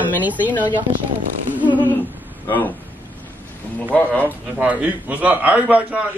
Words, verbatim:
Many, so you know y'all can share. Mm-hmm. Oh. What's up, y'all? That's how I eat. What's up? Everybody trying to eat.